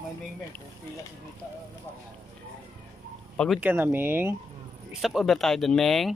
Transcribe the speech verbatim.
May Ming Ming, pila si Dita. Pagod ka na, Ming? Stop over tayo dun, Ming.